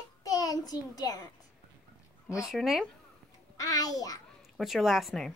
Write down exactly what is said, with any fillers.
Dancing dance. What's your name? Aya. What's your last name?